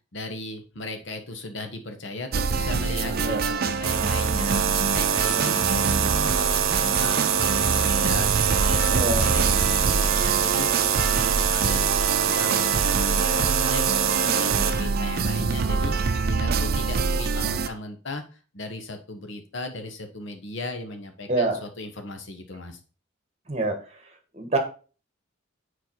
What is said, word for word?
dari mereka itu sudah dipercaya, terus bisa melihat Betul. contoh-contoh yang lainnya. Ya, seperti itu. Betul. Ya, jadi seperti kalau saya seperti berita yang lainnya, jadi kita tuh tidak terima mentah-mentah dari satu berita, dari satu media yang menyampaikan Iya. suatu informasi gitu, Mas. Iya, dak